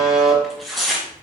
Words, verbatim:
(no speech)